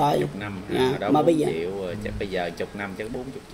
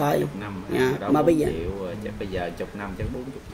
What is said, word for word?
Rồi. Chục năm. À, mà bây giờ triệu, chắc bây giờ chục năm chắc bốn mươi